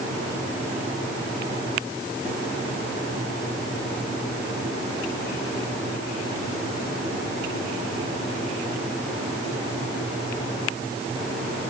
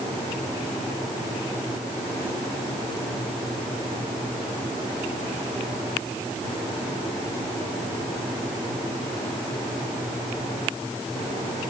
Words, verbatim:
(no speech)